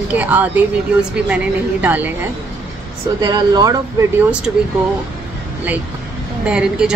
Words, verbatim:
के आधे वीडियोस भी मैंने नहीं डाले हैं। So there are lot of videos to be go like Bahrain के